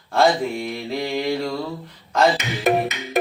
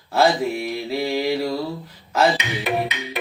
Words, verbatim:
అదే నేను అదే